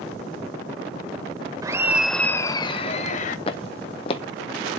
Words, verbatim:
(no speech)